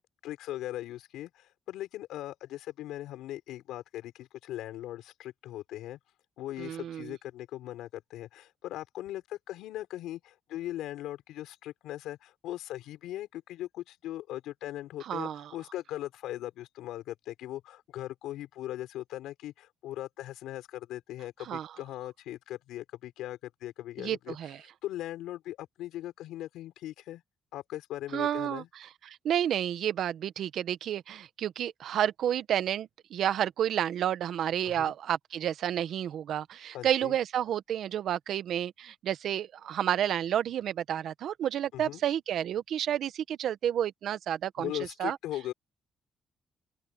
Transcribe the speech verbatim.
Tricks वगैरह use किए। पर लेकिन अ, जैसे अभी मैंने हमने एक बात करी कि कुछ लैंडलॉर्ड स्ट्रिक्ट होते हैं, वो ये सब हुँ, चीज़ें करने को मना करते हैं। पर आपको नहीं लगता कहीं न कहीं जो ये लैंडलॉर्ड की जो स्ट्रिक्टनेस है, वो सही भी है? क्योंकि जो कुछ जो अ, जो टेनेंट होते हैं, हाँ, वो इसका गलत फ़ायदा भी इस्तेमाल करते हैं कि वो घर को ही पूरा जैसे होता है ना कि पूरा तहस-नहस कर देते हैं, कभी हाँ, कहाँ छेद कर दिया, कभी क्या कर दिया, कभी क्या ये कर तो दिया। है। तो लैंडलॉर्ड भी अपनी जगह कहीं न कहीं ठीक है। आपका इस बारे में क्या कहना हाँ। है? नहीं, नहीं, ये बात भी ठीक है। देखिए, क्योंकि हर कोई टेनेंट या हर कोई लैंडलॉर्ड हमारे या हुँ, आपके जैसा नहीं होगा। हाँ कई लोग जी। ऐसा होते हैं जो वाक़ई में जैसे हमारा लैंडलॉर्ड ही हमें बता रहा था और मुझे हुँ, लगता है आप हुँ। सही कह रहे हो कि शायद इसी के चलते वो इतना ज़्यादा वो लोग कॉन्शियस था। स्ट्रिक्ट हो गए।